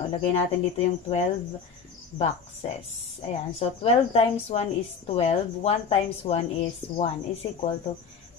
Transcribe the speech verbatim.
Lagay natin dito yung twelve boxes. Ayan. So, twelve times one is twelve. one times one is one is equal to